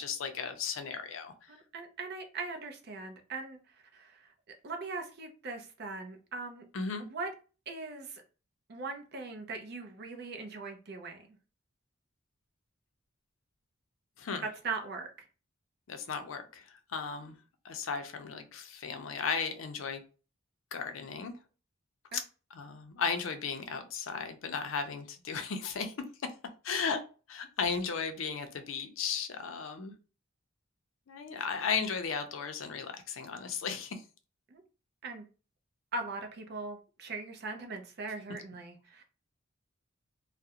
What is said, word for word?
just like a scenario. And and I I understand. And let me ask you this then. Um, Mhm. what is one thing that you really enjoy doing Hmm. that's not work? That's not work. Um, aside from, like, family, I enjoy gardening. Uh, Um, I enjoy being outside, but not having to do anything. I enjoy being at the beach. Um, I I I enjoy the outdoors and relaxing, honestly. And a lot of people share your sentiments there, certainly.